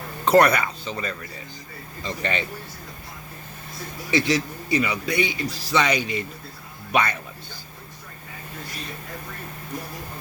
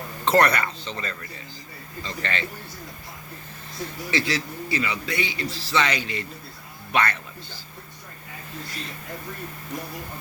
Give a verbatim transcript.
courthouse or whatever it is. Okay? It's just, you know, they incited violence.